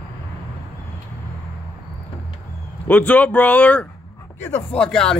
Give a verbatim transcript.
What's up, brother? Get the fuck out of here.